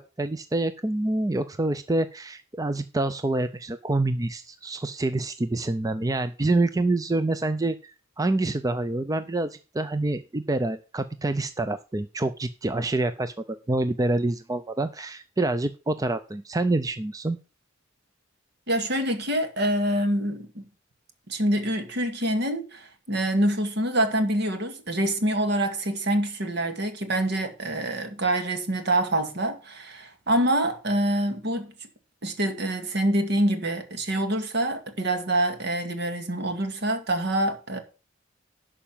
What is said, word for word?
kapitaliste yakın mı yoksa işte birazcık daha sola yakın işte komünist, sosyalist gibisinden mi? Yani bizim ülkemiz üzerine sence hangisi daha iyi olur? Ben birazcık da hani liberal, kapitalist taraftayım. Çok ciddi, aşırıya kaçmadan, neoliberalizm olmadan birazcık o taraftayım. Sen ne düşünüyorsun? Ya şöyle ki em, şimdi Ü- Türkiye'nin e, nüfusunu zaten biliyoruz. Resmi olarak seksen küsürlerde ki bence e, gayri resmi daha fazla. Ama e, bu ç- işte e, senin dediğin gibi şey olursa biraz daha e, liberalizm olursa daha